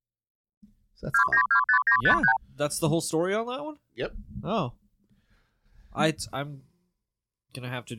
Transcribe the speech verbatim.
So that's fun. Yeah, that's the whole story on that one? Yep. Oh. I, I'm going to have to